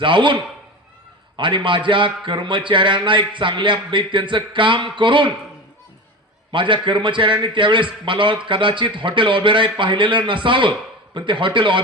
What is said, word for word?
जाऊन आणि माझ्या कर्मचाऱ्यांना एक चांगल्या त्यांचं काम करून माझ्या कर्मचाऱ्यांनी त्यावेळेस मला कदाचित हॉटेल ओबेरॉय पाहिलेलं नसावं, पण ते हॉटेल